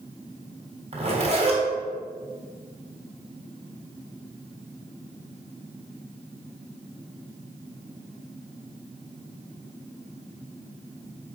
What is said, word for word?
(no speech)